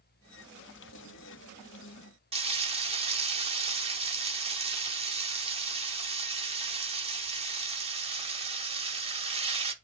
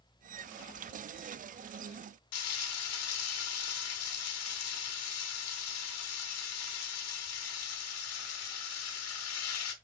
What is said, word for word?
(no speech)